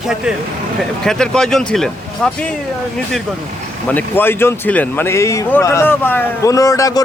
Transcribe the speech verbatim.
খেতে খেতের কয়জন ছিলেন? আপনি নিজের করুন মানে কয়জন ছিলেন মানে এই পনেরোটা